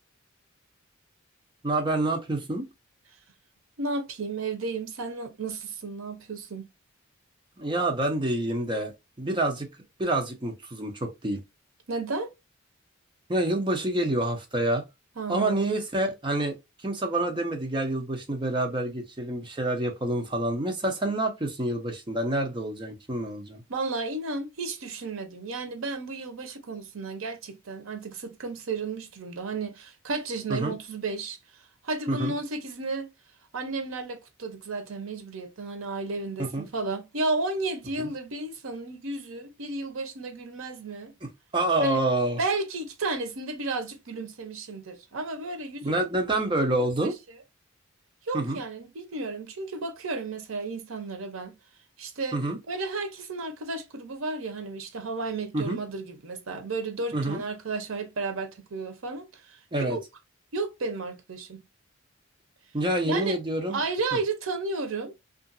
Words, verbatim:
Ne haber, ne yapıyorsun? Ne yapayım? Evdeyim. Sen na- nasılsın? Ne yapıyorsun? Ya ben de iyiyim de birazcık birazcık mutsuzum, çok değil. Neden? Ya yılbaşı geliyor haftaya. Ama Ha. niyeyse hani kimse bana demedi gel yılbaşını beraber geçirelim, bir şeyler yapalım falan. Mesela sen ne yapıyorsun yılbaşında? Nerede olacaksın? Kimle olacaksın? Vallahi inan hiç düşünmedim. Yani ben bu yılbaşı konusundan gerçekten artık sıtkım sıyrılmış durumda. Hani kaç Hı yaşındayım? hı. otuz beş. Hadi Hı bunun hı. on sekizini annemlerle kutladık zaten mecburiyetten. Hani aile Hı evindesin hı. falan. Ya on yedi Hı hı. yıldır bir insanın yüzü bir yılbaşında gülmez mi? Hani Aa, belki iki tanesinde birazcık gülümsemişimdir. Ama böyle ne- yüzümün neden güldüğü böyle oldu? yılbaşı. Hı Yok hı. yani bilmiyorum. Çünkü bakıyorum mesela insanlara ben. Hı İşte hı. böyle herkesin arkadaş grubu var ya hani işte How I Met Hı Your hı. Mother gibi mesela. Böyle Hı dört tane hı. arkadaş var hep beraber takılıyorlar falan. Evet. Yok. Yok benim arkadaşım. Ya yemin Yani ediyorum. ayrı Hı ayrı tanıyorum.